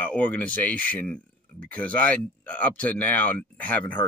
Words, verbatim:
organization, because I, up to now, haven't heard